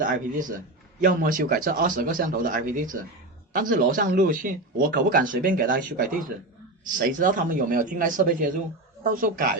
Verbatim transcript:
的 I P 地址，要么修改这二十个相头的 I P 地址。但是楼上路由器，我可不敢随便给他修改地址，谁知道他们有没有进来设备接入，到时候改